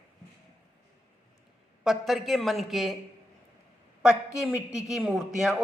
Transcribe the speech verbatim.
पत्थर के मन के, पक्की मिट्टी की मूर्तियाँ